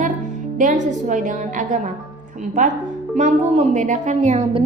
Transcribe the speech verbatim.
dan sesuai dengan agama. Keempat, mampu membedakan yang benar